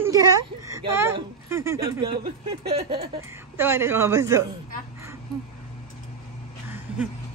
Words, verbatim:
Dia. Gam-gam. Gam-gam. Macam mana cuma besok?